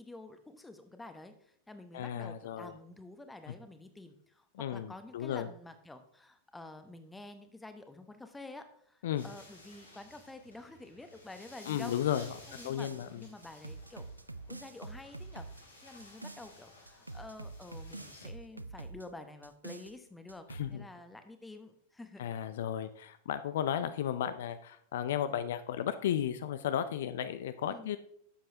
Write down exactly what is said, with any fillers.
video cũng sử dụng cái bài đấy, là mình mới bắt đầu, À, kiểu, càng rồi. hứng thú với bài đấy và mình đi tìm. Hoặc là Ừm, có những đúng cái rồi. lần mà, kiểu, ờ, mình nghe những cái giai điệu trong quán cà phê á, Ừm. ờ, bởi vì quán cà phê thì đâu có thể biết được bài đấy bài gì Ừm, đâu. đúng rồi, họ Thế là ngẫu nhưng mà nhiên mà, ừm. nhưng mà bài đấy, kiểu, ôi, giai điệu hay thế nhỉ? Thế là mình mới bắt đầu, kiểu, ờ, ờ, mình sẽ phải đưa bài này vào playlist mới được, thế là lại đi tìm. À, rồi, bạn cũng có nói là khi mà bạn, à, à, nghe một bài nhạc, gọi là, bất kỳ, xong rồi sau đó thì lại có những Ừm. cái